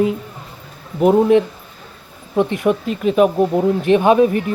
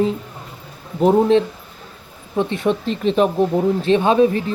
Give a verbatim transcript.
আমি বরুণের প্রতি সত্যি কৃতজ্ঞ। বরুণ যেভাবে ভিডিও